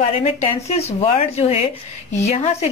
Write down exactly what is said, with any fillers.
बारे में tenses word जो है यहाँ से